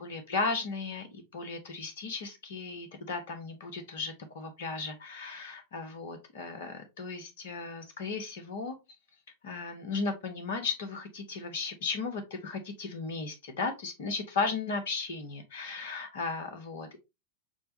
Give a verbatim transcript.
более пляжные и более туристические, и тогда там не будет уже такого пляжа. Э, вот, э, то есть, э, скорее всего, э, нужно понимать, что вы хотите вообще, почему вот вы хотите вместе, да, то есть, значит, важно общение. А, вот.